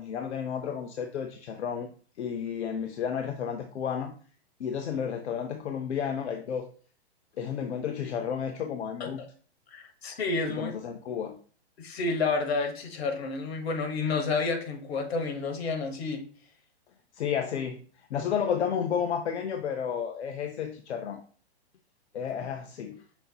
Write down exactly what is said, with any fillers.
mexicanos tienen otro concepto de chicharrón y en mi ciudad no hay restaurantes cubanos. Y entonces en los restaurantes colombianos, hay dos, es donde encuentro chicharrón hecho como a mí me gusta Sí, es y como muy... se hace en Cuba. Sí, la verdad, el chicharrón es muy bueno. Y no sabía que en Cuba también lo hacían así. Sí, así. Nosotros lo cortamos un poco más pequeño, pero es ese chicharrón. Es, es así.